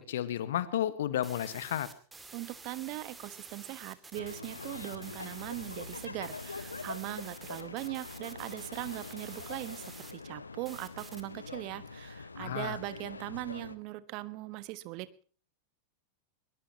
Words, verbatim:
kecil di rumah tuh udah mulai sehat. Untuk tanda ekosistem sehat, biasanya tuh daun tanaman menjadi segar, hama nggak terlalu banyak, dan ada serangga penyerbuk lain seperti capung atau kumbang kecil ya. Ada Ah, bagian taman yang menurut kamu masih sulit?